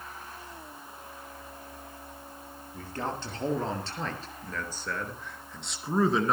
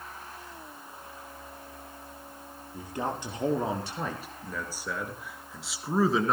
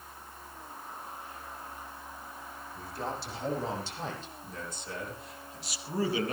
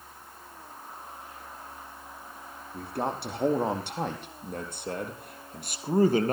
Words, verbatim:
"We've got to hold on tight," Ned said, "and screw the